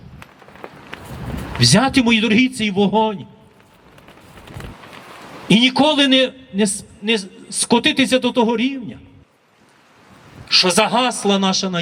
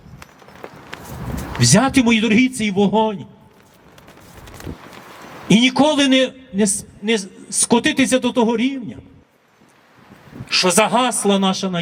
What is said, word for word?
Взяти, мої дорогі, цей вогонь. І ніколи не, не, не скотитися до того рівня, що загасла наша надія.